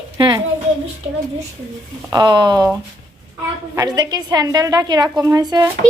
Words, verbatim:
হ্যাঁ ও আর দেখি স্যান্ডেলটা কিরকম হয়েছে